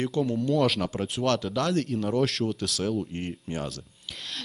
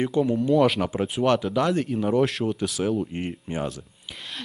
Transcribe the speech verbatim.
якому можна працювати далі і нарощувати силу і м'язи.